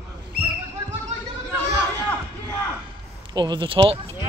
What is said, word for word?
Over the top.